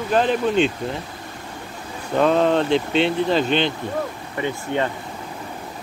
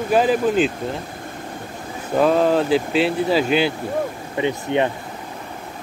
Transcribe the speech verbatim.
O lugar é bonito, né? Só depende da gente apreciar.